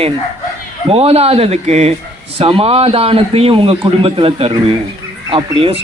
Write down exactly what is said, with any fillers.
போதாததுக்கு சமாதானத்தையும் உங்க குடும்பத்துல தருவேன் அப்படின்னு